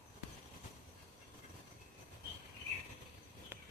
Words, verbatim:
(no speech)